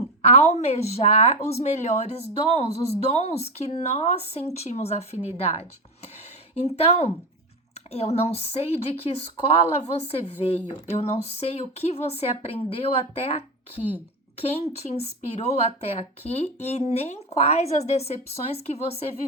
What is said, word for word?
almejar os melhores dons, os dons que nós sentimos afinidade. Então, eu não sei de que escola você veio, eu não sei o que você aprendeu até aqui, quem te inspirou até aqui e nem quais as decepções que você viveu.